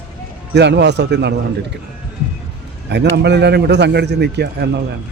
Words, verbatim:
ഇതാണ് വാസ്തവത്തിൽ നടന്നുകൊണ്ടിരിക്കുന്നത്. അതിന് നമ്മളെല്ലാവരും കൂടെ സംഘടിച്ച് നിൽക്കുക എന്നുള്ളതാണ്.